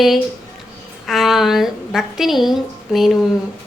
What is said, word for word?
ఆ భక్తిని నేను